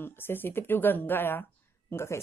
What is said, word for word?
sensitif juga enggak ya, enggak kayak